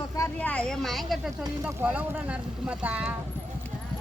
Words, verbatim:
உட்காரியா என் மயங்கட்ட சொல்லியிருந்தா கொலை கூட நடந்துக்குமாத்தா